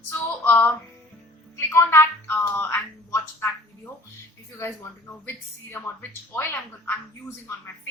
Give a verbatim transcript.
So uh, click on that uh, and watch that video if you guys want to know which serum or which oil I'm, I'm using on my face.